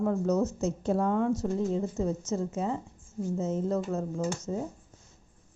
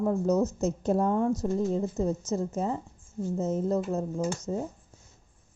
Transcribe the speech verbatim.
Normal blouse தைக்கலான்னு சொல்லி எடுத்து வச்சுருக்கேன் இந்த எல்லோ கலர் ப்ளவுஸு.